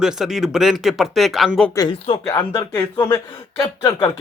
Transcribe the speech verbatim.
पूरे शरीर, ब्रेन के प्रत्येक अंगों के हिस्सों के अंदर के हिस्सों में कैप्चर करके